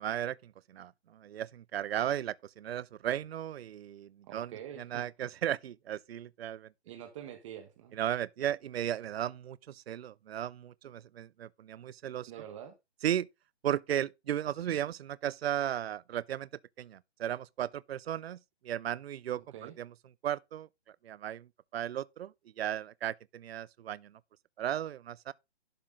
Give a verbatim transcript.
mamá era quien cocinaba, ¿no? Ella se encargaba y la cocina era su reino y yo no tenía Okey. nada que hacer ahí, así literalmente. Y no te metías, Y ¿no? no me metía y me da me daba mucho celo, me daba mucho, me hace me me ponía muy ¿De celoso. verdad? Sí, porque el yo nosotros vivíamos en una casa relativamente pequeña, o sea, éramos cuatro personas, mi hermano y yo Okey. compartíamos un cuarto, mi mamá y mi papá el otro, y ya cada quien tenía su baño, ¿no? Por separado y una sala.